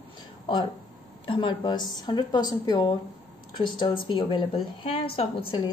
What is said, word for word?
और हमारे पास hundred percent pure crystals भी अवेलेबल हैं, सब मुझसे ले